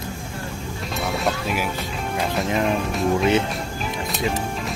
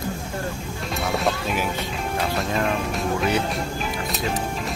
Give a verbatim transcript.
Mantap nih guys, rasanya gurih, asin.